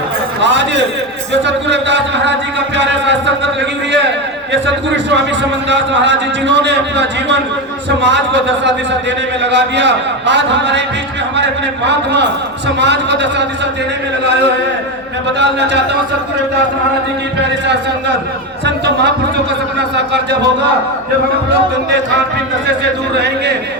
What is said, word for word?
आज जो सतगुरु रविदास महाराज जी का प्यारा सा संगत लगी हुई है, ये सतगुरु स्वामी समनदास महाराज जी जिन्होंने अपना जीवन समाज को दशा दिशा देने में लगा दिया, आज हमारे बीच में हमारे अपने महात्मा समाज को दशा दिशा देने में लगाए हुए हैं। मैं बताना चाहता हूँ सतगुरु रविदास महाराज जी की प्यारी सा संगत संत महापुरुषों का सपना साकार जब होगा, जब हम लोग धंधे खान पीन नशे से दूर रहेंगे।